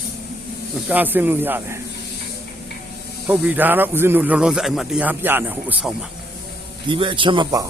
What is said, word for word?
ကားဆင်းလို့ရတယ်ဟုတ်ပြီဒါတော့ဦးဇင်းတို့လောလောဆယ်အိမ်မှာတရားပြနေဟိုအဆောင်မှာဒီပဲအချက်မပါ